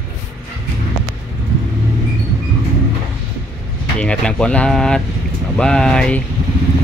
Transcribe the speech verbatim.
Ingat lang po lahat. Bye-bye.